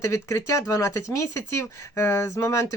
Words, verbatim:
Відкриття дванадцять місяців з моменту